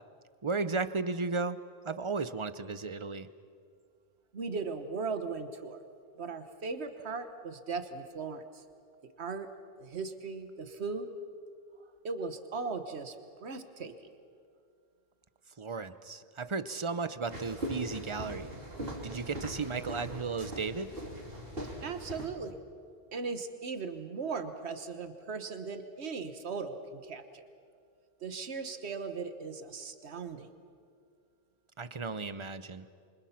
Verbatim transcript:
Where exactly did you go? I've always wanted to visit Italy. We did a whirlwind tour, but our favorite part was definitely Florence. The art, the history, the food, it was all just breathtaking. Florence. I've heard so much about the Uffizi Gallery. Did you get to see Michelangelo's David? Absolutely. And it's even more impressive in person than any photo can capture. The sheer scale of it is astounding. I can only imagine.